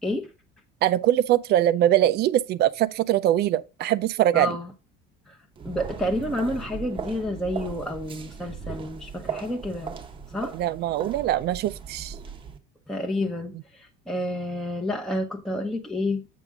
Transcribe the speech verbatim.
ايه. انا كل فتره لما بلاقيه، بس يبقى فات فتره طويله، احب اتفرج عليه. اه، ب... تقريبا عملوا حاجة جديدة زيه او مسلسل، مش فاكرة حاجة كده، صح؟ لا معقوله، لا ما شفتش. تقريبا. آه لا، آه كنت هقولك ايه.